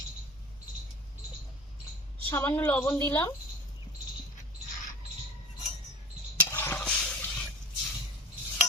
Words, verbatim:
সামান্য লবণ দিলাম,